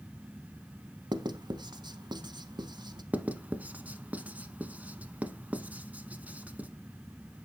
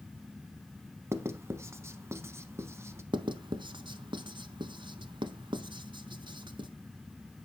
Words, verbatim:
(no speech)